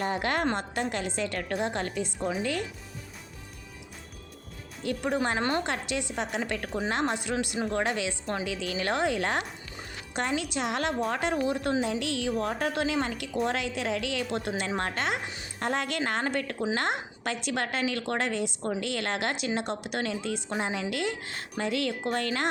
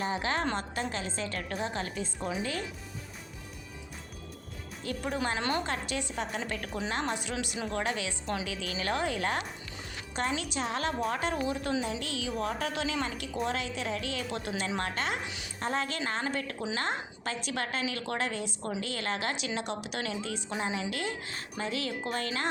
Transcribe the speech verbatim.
లాగా మొత్తం కలిసేటట్టుగా కలిపేసుకోండి. ఇప్పుడు మనము కట్ చేసి పక్కన పెట్టుకున్న మష్రూమ్స్ని కూడా వేసుకోండి దీనిలో ఇలా. కానీ చాలా వాటర్ ఊరుతుందండి. ఈ వాటర్తోనే మనకి కూర అయితే రెడీ అయిపోతుంది అనమాట. అలాగే నానబెట్టుకున్న పచ్చి బఠానీలు కూడా వేసుకోండి. ఇలాగా చిన్న కప్పుతో నేను తీసుకున్నానండి, మరీ ఎక్కువైనా